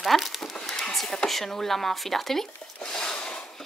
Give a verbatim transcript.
Beh, non si capisce nulla, ma fidatevi.